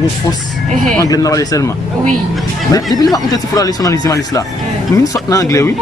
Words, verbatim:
en France, anglais n'a pas seulement. Oui. Mais depuis que je suis allé sur l'analyse là, je suis en anglais, oui.